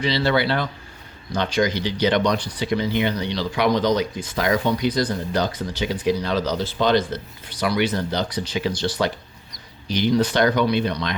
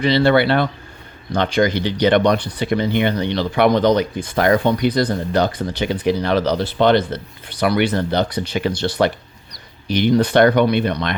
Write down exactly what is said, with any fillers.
in there right now. I'm not sure. He did get a bunch and stick them in here. And you know, the problem with all like these styrofoam pieces and the ducks and the chickens getting out of the other spot is that for some reason the ducks and chickens just like eating the styrofoam, even at my house.